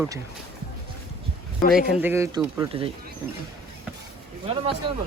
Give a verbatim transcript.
উঠে আমরা এখান থেকে একটু উপরে উঠে যাই।